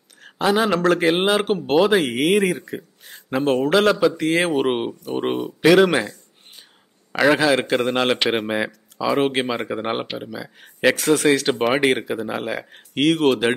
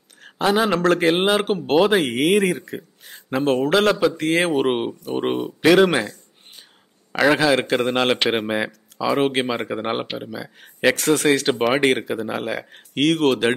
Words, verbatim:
ஆனா நம்மளுக்கு எல்லாருக்கும் போதை ஏறி இருக்கு. நம்ம உடலை பத்தியே ஒரு ஒரு பெருமை, அழகா இருக்கிறதுனால பெருமை, ஆரோக்கியமா இருக்கிறதுனால பெருமை, எக்ஸசைஸ்டு பாடி இருக்கிறதுனால ஈகோ